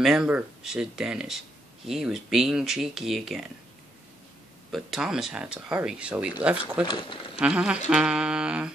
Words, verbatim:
"Remember," said Dennis. He was being cheeky again. But Thomas had to hurry, so he left quickly.